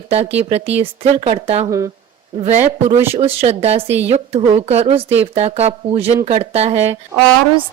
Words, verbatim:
देवता के प्रति स्थिर करता हूँ, वह पुरुष उस श्रद्धा से युक्त होकर उस देवता का पूजन करता है और उस